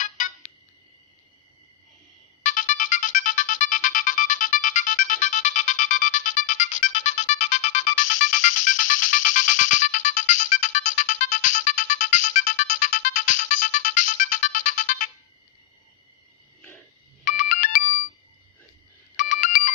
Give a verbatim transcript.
(no speech)